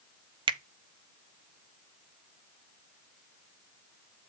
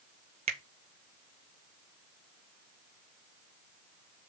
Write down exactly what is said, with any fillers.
(no speech)